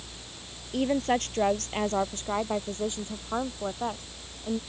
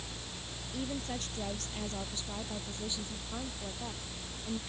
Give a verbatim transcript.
Even such drugs as are prescribed by physicians have harmful effects, and